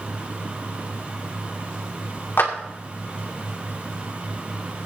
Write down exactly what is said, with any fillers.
(no speech)